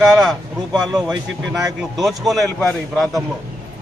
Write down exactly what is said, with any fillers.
రకాల రూపాల్లో వైసీపీ నాయకులు దోచుకొని వెళ్ళిపోయారు ఈ ప్రాంతంలో.